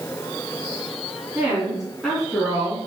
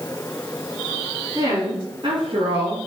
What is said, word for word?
And, after all,